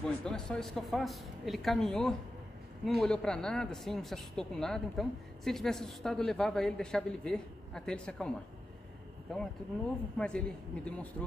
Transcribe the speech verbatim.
Bom, então é só isso que eu faço. Ele caminhou, não olhou para nada, assim, não se assustou com nada. Então, se ele tivesse assustado, eu levava ele, deixava ele ver até ele se acalmar. Então é tudo novo, mas ele me demonstrou